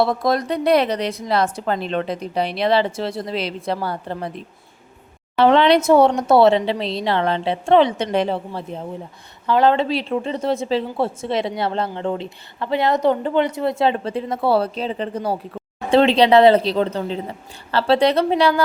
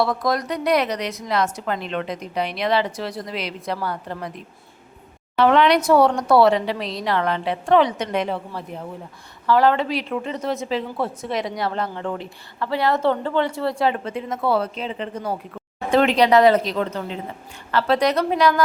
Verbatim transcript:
കോവക്കോലത്തിൻ്റെ ഏകദേശം ലാസ്റ്റ് പണിയിലോട്ട് എത്തിയിട്ടാണ്. ഇനി അത് അടച്ചു വെച്ചൊന്ന് വേവിച്ചാൽ മാത്രം മതി. അവളാണെങ്കിൽ ചോറിന് തോരൻ്റെ മെയിൻ ആളാണ്ട്. എത്ര ഒലത്തുണ്ടായാലും അവൾക്ക് മതിയാവില്ല. അവളവിടെ ബീട്രൂട്ട് എടുത്ത് വെച്ചപ്പോഴേക്കും കൊച്ചു കരഞ്ഞ് അവൾ അങ്ങോട്ട് ഓടി. അപ്പോൾ ഞാൻ തൊണ്ട് പൊളിച്ച് വെച്ച് അടുപ്പത്തിരുന്ന കോവയ്ക്ക ഇടയ്ക്കിടയ്ക്ക് നോക്കി പത്ത് പിടിക്കാണ്ട് അത് ഇളക്കി കൊടുത്തുകൊണ്ടിരുന്നു. അപ്പോഴത്തേക്കും പിന്നെ അന്ന്